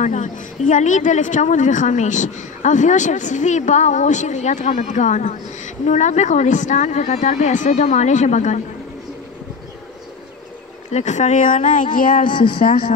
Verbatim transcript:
יליד אלף תשע מאות וחמש, אביו של צבי בר, ראש עיריית רמת גן. נולד בכורדיסטן וגדל ביסוד המעלה שבגליל. לכפר יונה הגיע על סוסה